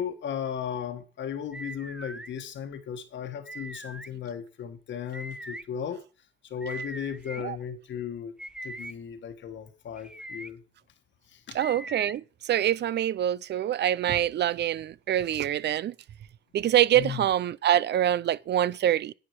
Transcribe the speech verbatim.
um, I will be doing like this time because I have to do something like from ten to twelve. So I believe that I'm going to to be like around five here. Oh, okay. So if I'm able to, I might log in earlier then because I get Mhm. home at around like one thirty.